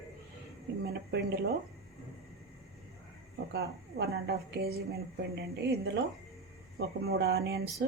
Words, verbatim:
ఈ మినప్పిండిలో ఒక one and half KG మినప్పిండి అండి. ఇందులో ఒక మూడు ఆనియన్స్,